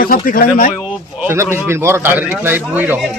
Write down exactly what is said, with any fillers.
Sắp thì khai này. Sắp thì mình bỏ ra cả cái này vui rồi.